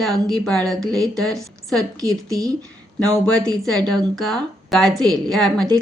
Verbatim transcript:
अंगी बाळगले तर सत्कीर्ती, नौबतीचा डंका गाजेल. यामध्ये